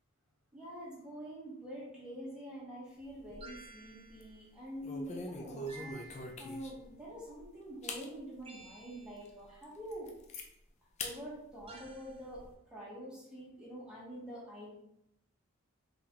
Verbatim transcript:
Yeah, it's going bit lazy and I feel very sleepy. And you Opening and know closing what? my car keys. Uh, there is something going into my mind. Like, uh, have you ever thought about the cryo sleep? You know, I mean the